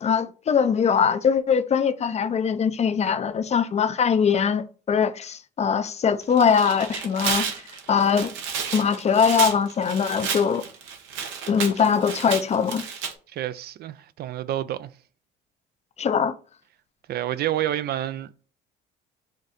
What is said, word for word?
啊，这个没有啊，就是专业课还是会认真听一下的，像什么汉语言，不是呃写作呀，什么啊、马哲呀、王贤的，就嗯大家都敲一敲嘛，确实懂的都懂。是吧？对，我记得我有一门